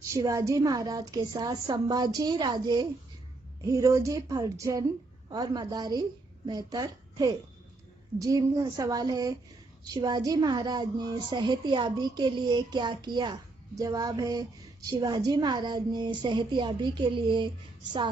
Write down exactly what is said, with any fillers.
शिवाजी महाराज के साथ संभाजी राजे, हिरोजी फर्जन और मदारी मेहतर थे। जी सवाल है, शिवाजी महाराज ने सेहतयाबी के लिए क्या किया? जवाब है, शिवाजी महाराज ने सेहतयाबी के लिए